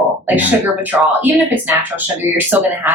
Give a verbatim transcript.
like yeah. sugar withdrawal. Even if it's natural sugar, you're still going to have